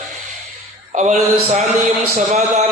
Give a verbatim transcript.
அவரது சாந்தியும் சமாதானம்